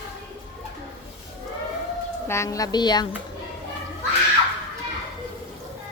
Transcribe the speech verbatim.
ล้างระเบียง